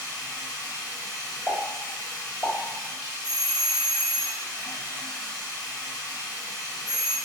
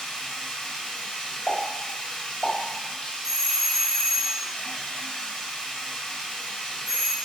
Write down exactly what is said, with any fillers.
(no speech)